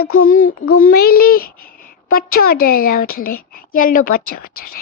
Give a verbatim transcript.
ଘୁମେଇଲି ପଛ ଅଜାଏ ଯାଉଥିଲେ ୟେଲୋ ପଛ ପଛରେ।